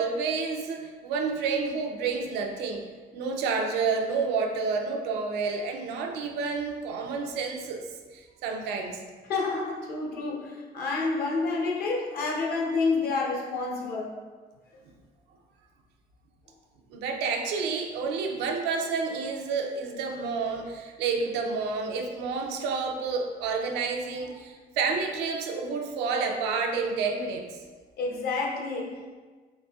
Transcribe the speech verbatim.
always one friend who brings nothing, no charger, no water, no towel, and not even common senses sometimes. True, true. And one family trip, everyone thinks they are responsible. But actually only one person is is the mom, like the mom. If mom stop uh, organizing, family trips would fall apart in ten minutes. Exactly.